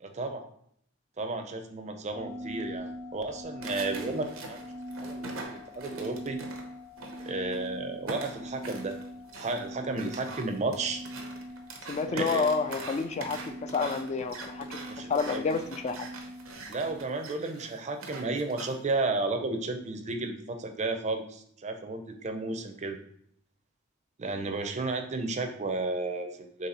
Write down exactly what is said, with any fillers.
آه طبعًا، طبعًا شايف إن هُم اتظلموا كتير يعني، هو أصلًا بيقول لك الاتحاد الأوروبي آآ وقّف الحكم ده، الح الحكم اللي حكّم الماتش سمعت اللي هو آآ آه هيخلّيه مش هيحكّم كاس العالم للأندية، هو كان هيحكّم كاس مش العالم للأندية بس مش هيحكّم. لأ وكمان بيقول لك مش هيحكّم أي ماتشات ليها علاقة بالChampions League اللي في الفترة الجاية خالص، مش عارف لمدة كام موسم كده. لإن برشلونة قدّم شكوى في ال